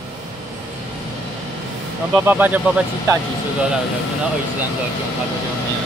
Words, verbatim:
然后爸爸爸叫爸爸去大几次的，来来，看到二十三车就他就就没了。